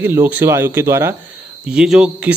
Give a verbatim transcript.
लोक सेवा आयोग के द्वारा ये जो किस